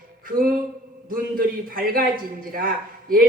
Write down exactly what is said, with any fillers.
그 문들이 밝아진지라